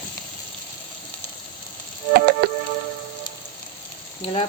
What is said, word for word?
ఇలా